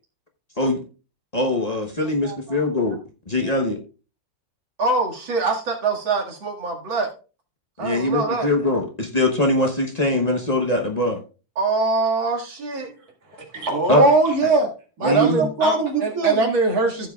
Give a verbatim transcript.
Oh, oh, uh, Philly missed the field goal. Jake Elliott. Oh shit! I stepped outside to smoke my black. I yeah, he missed the field goal. It's still twenty-one sixteen. Minnesota got the ball. Oh shit! Oh uh, yeah. And I'm, in, I'm, and, and I'm in Hershey's